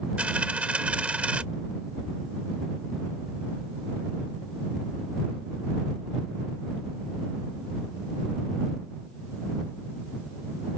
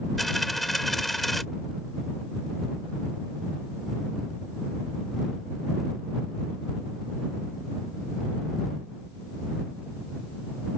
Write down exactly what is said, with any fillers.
(no speech)